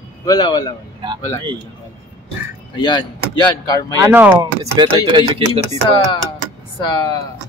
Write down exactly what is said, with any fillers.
Wala, wala, wala. Wala. Hey. Wala. Ayan. Yan, karma yan. Ano? It's better to educate the people. Sa, sa